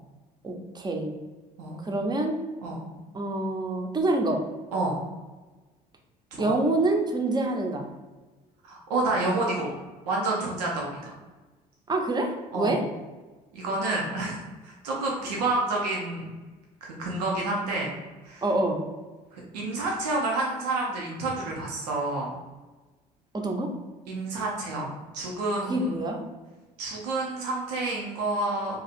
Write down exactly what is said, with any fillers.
오케이. 어. 그러면 어. 어, 또 다른 거. 어. 영혼은 존재하는가? 어, 나 영혼이고 완전 존재한다고 믿어. 아, 그래? 어. 왜? 이거는 조금 비과학적인 그 근거긴 한데 어어. 그 임사체험을 한 사람들 인터뷰를 봤어. 어떤 거? 임사체험. 죽은 그게 뭐야? 죽은 상태인 거